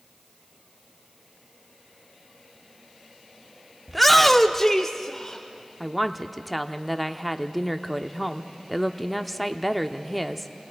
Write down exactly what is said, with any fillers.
Oh, jeez! I wanted to tell him that I had a dinner coat at home that looked enough sight better than his,